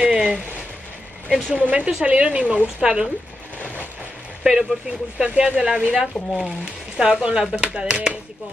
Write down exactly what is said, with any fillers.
Eh, en su momento salieron y me gustaron, pero por circunstancias de la vida, como estaba con las B J Ds y con